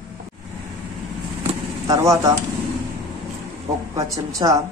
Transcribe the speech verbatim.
తర్వాత ఒక చెంచా